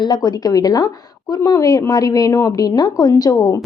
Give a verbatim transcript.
நல்லா கொதிக்க விடலாம். குருமா வே மாதிரி வேணும் அப்படின்னா கொஞ்சம்